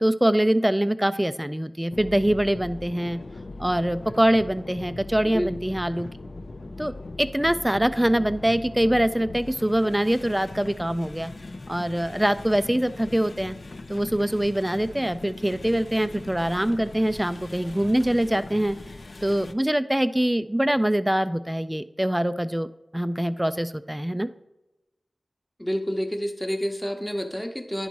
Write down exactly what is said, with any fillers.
तो उसको अगले दिन तलने में काफ़ी आसानी होती है। फिर दही बड़े बनते हैं और पकौड़े बनते हैं, कचौड़ियाँ जी। बनती हैं आलू की। तो इतना सारा खाना बनता है कि कई बार ऐसा लगता है कि सुबह बना दिया तो रात का भी काम हो गया और रात को वैसे ही सब थके होते हैं, तो वो सुबह-सुबह ही बना देते हैं, फिर खेलते-वेलते हैं, फिर थोड़ा आराम करते हैं, शाम को कहीं घूमने चले जाते हैं। तो मुझे लगता है कि बड़ा मज़ेदार होता है ये त्योहारों का जो हम कहें प्रोसेस होता है, है ना? बिल्कुल, देखिए जिस तरीके से आपने बताया कि त्योहार